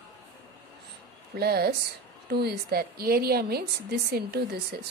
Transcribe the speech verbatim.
plus two is there. Area means this into this.